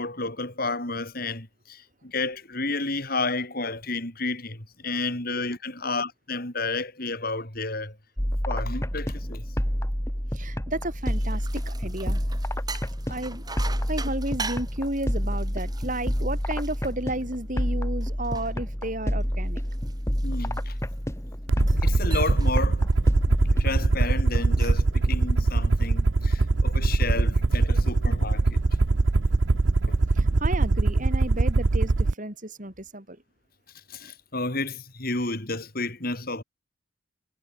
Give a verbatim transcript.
local farmers and get really high quality ingredients. And uh, you can ask them directly about their farming practices. That's a fantastic idea. I I've always been curious about that. Like what kind of fertilizers they use or if they are organic. Hmm. It's a lot more transparent than just picking something off a shelf at a supermarket. I agree and I bet the taste difference is noticeable. Oh, it's huge. The sweetness of